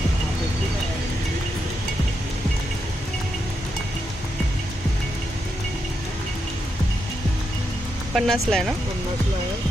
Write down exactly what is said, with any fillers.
पन्नासला आहे ना? पन्नासला आहे.